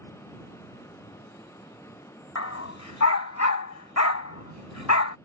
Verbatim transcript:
(no speech)